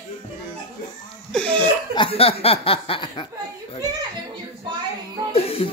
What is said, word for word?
But you can't if you're fighting.